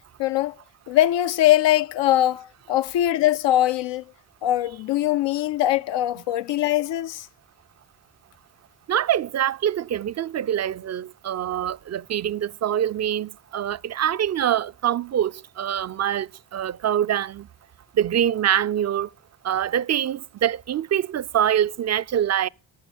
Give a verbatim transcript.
You know, when you say like uh, uh feed the soil, or do you mean that uh, fertilizers? Not exactly the chemical fertilizers. Uh, the feeding the soil means uh, it adding a compost, uh, mulch, uh, cow dung, the green manure, uh, the things that increase the soil's natural life.